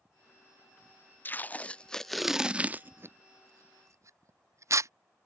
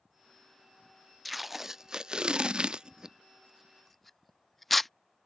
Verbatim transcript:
(no speech)